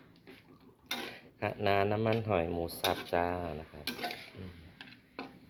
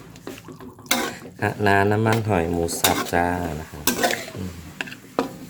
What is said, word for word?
คะน้าน้ำมันหอยหมูสับจ้านะครับ